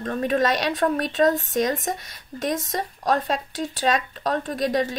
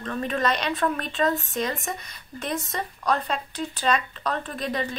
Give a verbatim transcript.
bromidolite, and from mitral cells this olfactory tract altogether